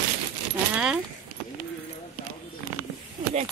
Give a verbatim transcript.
Hả?